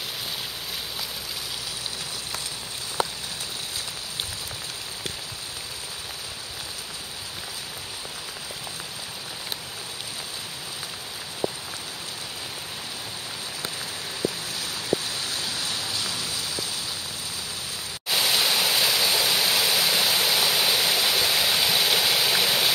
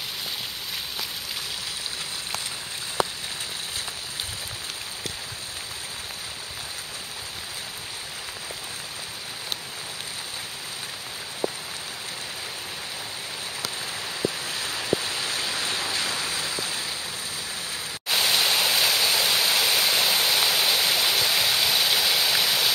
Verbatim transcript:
(no speech)